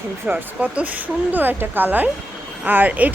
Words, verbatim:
Viewers কত সুন্দর একটা কালার। আর